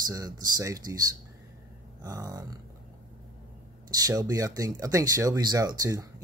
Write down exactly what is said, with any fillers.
to the safeties. Um, Shelby, I think I think Shelby's out too.